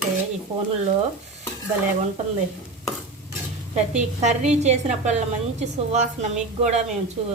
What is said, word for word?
చేస్తే ఈ ఫోన్లో భలే ఉంటుంది. ప్రతి కర్రీ చేసినప్పుడల్లా మంచి సువాసన. మీకు కూడా మేము చూ